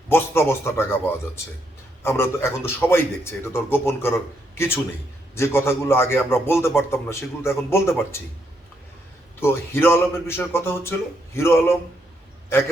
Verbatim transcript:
বস্তা বস্তা টাকা পাওয়া যাচ্ছে। আমরা তো এখন তো সবাই দেখছে, এটা তো আর গোপন করার কিছু নেই। যে কথাগুলো আগে আমরা বলতে পারতাম না সেগুলো তো এখন বলতে পারছি। তো হিরো আলমের বিষয়ের কথা হচ্ছিল। হিরো আলম